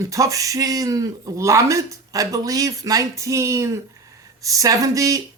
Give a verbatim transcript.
Tufshin Lamed, I believe, nineteen seventy,